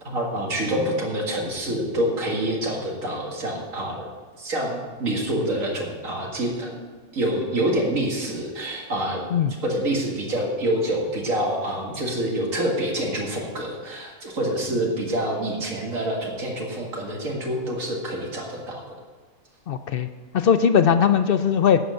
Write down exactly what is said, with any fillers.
啊，许多不同的城市都可以找得到像啊像你说的那种啊，基有有点历史啊，嗯或者历史比较悠久，比较啊就是有特别建筑风格，或者是比较以前的那种建筑风格的建筑，都是可以找得到的。，OK，那所以基本上他们就是会